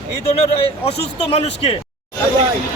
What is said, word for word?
এই ধরনের অসুস্থ মানুষকে